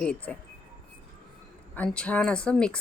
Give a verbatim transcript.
घ्यायचं आहे आणि छान असं मिक्स